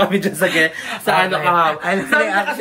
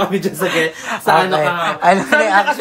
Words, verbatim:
kami dyan sa, sa ano ka. Ano